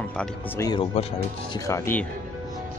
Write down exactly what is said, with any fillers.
تعليق صغير وبرشا على الشيخ عليه